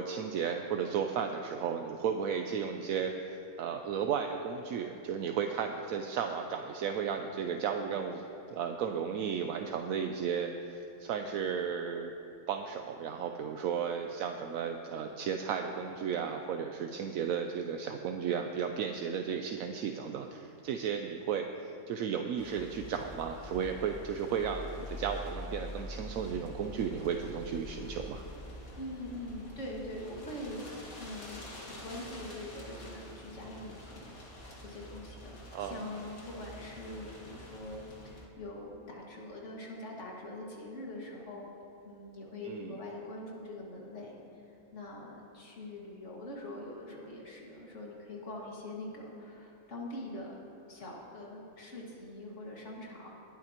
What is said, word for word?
清洁或者做饭的时候，你会不会借用一些呃额外的工具？就是你会看在上网找一些会让你这个家务任务呃更容易完成的一些算是帮手，然后比如说像什么呃切菜的工具啊，或者是清洁的这个小工具啊，比较便携的这个吸尘器等等，这些你会就是有意识的去找吗？会会就是会让你的家务活动变得更轻松的这种工具，你会主动去寻求吗？嗯嗯，对对，我会嗯关注这个居家用品这些东西的，像不管是比如说有打折的商家打折的节日的时候，嗯，也会额嗯。外的关注这个门类。那去旅游的时候，有的时候也是，有的时候你可以逛一些那个当地的小的市集或者商场，